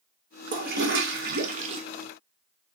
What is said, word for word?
(no speech)